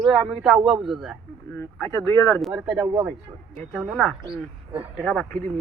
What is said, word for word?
আমি কিন্তু আউয়া বুঝা যায় আচ্ছা দুই হাজার দিন তাই আউয়া পাইছো এটা হলো না টাকা বাকি দিবি